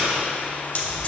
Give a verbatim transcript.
(no speech)